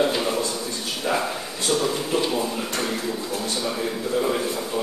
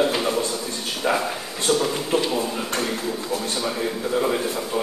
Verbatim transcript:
con la vostra fisicità e soprattutto con, con il gruppo. Mi sembra che davvero avete fatto